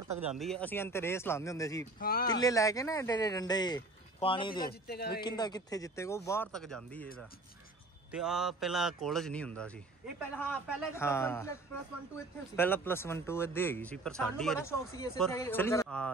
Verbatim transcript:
ਤੱਕ ਜਾਂਦੀ ਹੈ। ਅਸੀਂ ਅੰਤੇ ਰੇਸ ਲਾਉਂਦੇ ਹੁੰਦੇ ਸੀ ਕਿੱਲੇ ਲੈ ਕੇ ਨਾ ਏਡੇ ਏਡੇ ਡੰਡੇ ਪਾਣੀ ਦੇ ਵੀ ਕਿੰਦਾ ਕਿੱਥੇ ਜਿੱਤੇਗਾ, ਉਹ ਬਾਹਰ ਤੱਕ ਜਾਂਦੀ ਹੈ ਇਹਦਾ। ਤੇ ਆ ਪਹਿਲਾਂ ਕਾਲਜ ਨਹੀਂ ਹੁੰਦਾ ਸੀ ਇਹ ਪਹਿਲਾਂ ਹਾਂ ਪਹਿਲਾਂ ਪਲੱਸ ਵਨ ਟੂ ਇੱਥੇ ਸੀ ਪਹਿਲਾਂ ਪਲੱਸ ਵਨ ਟੂ ਇੱਥੇ ਹੈਗੀ ਸੀ ਪਰ ਸਾਡੀ ਪਰ ਚਲੀ